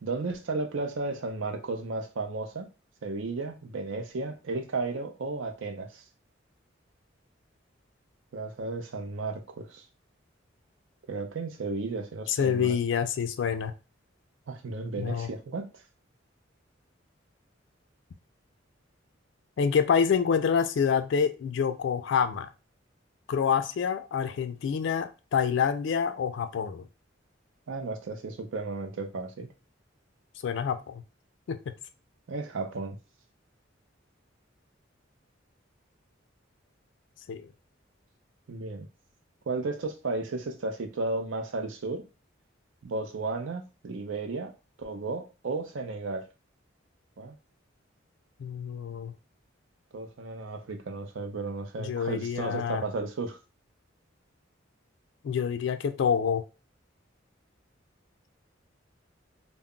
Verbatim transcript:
¿Dónde está la plaza de San Marcos más famosa? ¿Sevilla, Venecia, El Cairo o Atenas? Plaza de San Marcos. Creo que en Sevilla, si no estoy mal. Sevilla, sí suena. Ay, no, en No. Venecia. ¿What? ¿En qué país se encuentra la ciudad de Yokohama? ¿Croacia, Argentina, Tailandia o Japón? Ah, no, esta sí es supremamente fácil. Suena a Japón. Es Japón. Sí. Bien. ¿Cuál de estos países está situado más al sur? ¿Botswana, Liberia, Togo o Senegal? What? Mm, Todos suenan a África, no sé, pero no sé yo cuál de estos está más diría, al sur. yo diría que Togo.